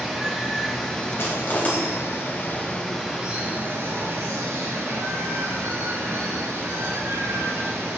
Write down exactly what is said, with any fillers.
(no speech)